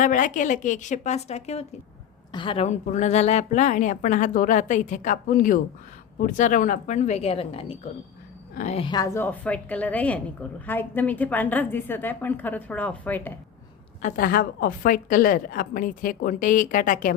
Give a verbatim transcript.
वेळा केलं की एकशे पाच टाके होतील. हा राऊंड पूर्ण झाला आहे आपला आणि आपण हा दोरा आता इथे कापून घेऊ. पुढचा राऊंड आपण वेगळ्या रंगाने करू. हा जो ऑफ व्हाईट कलर आहे याने करू. हा एकदम इथे पांढराच दिसत आहे पण खरं थोडा ऑफ व्हाईट आहे. आता हा ऑफ व्हाईट कलर आपण इथे कोणत्याही एका टाक्या